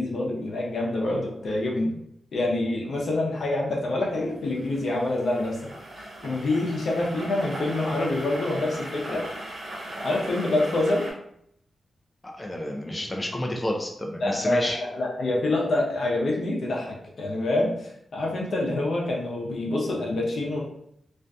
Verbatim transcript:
برضه بتلاقيها جامده برضه بتعجبني. يعني مثلا حاجه عندك، طب اقول لك حاجه في الانجليزي عملها ازاي نفسك، وفي شبه فيها من فيلم عربي برضه نفس الفكره. عارف فيلم جاد فازر؟ آه، ده ده مش ده مش كوميدي خالص، طب لا بس ماشي. لا لا، هي في لقطة عجبتني تضحك يعني، فاهم؟ عارف انت اللي هو كانوا بيبصوا لالباتشينو